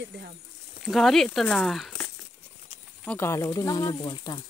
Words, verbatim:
Gari tala. Oh, galaw din na na bolta.